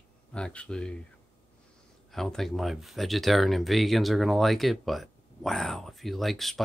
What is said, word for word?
Actually, I don't think my vegetarian and vegans are going to like it, but wow, if you like spicy